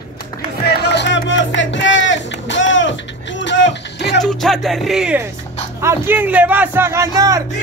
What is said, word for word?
Y se lo damos en tres, dos, uno. ¿Qué chucha te ríes? ¿A quién le vas a ganar?